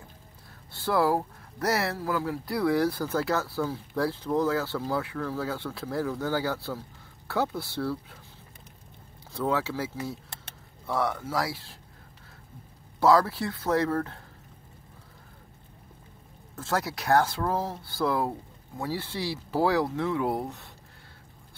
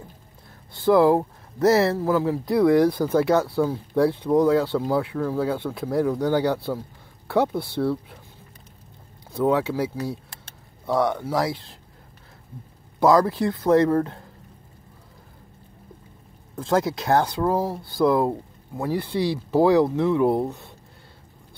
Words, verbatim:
So then what I'm going to do is, since I got some vegetables, I got some mushrooms, I got some tomatoes, then I got some cup of soup, so I can make me uh, nice barbecue flavored. It's like a casserole, so when you see boiled noodles,